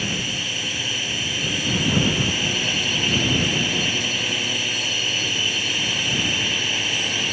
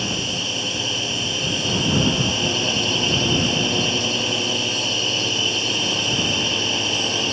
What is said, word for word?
(no speech)